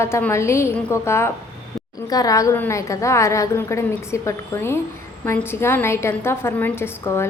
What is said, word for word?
తర్వాత మళ్ళీ ఇంకొక ఇంకా రాగులు ఉన్నాయి కదా, ఆ రాగులను కూడా మిక్సీ పట్టుకొని మంచిగా నైట్ అంతా ఫర్మెంట్ చేసుకోవాలి.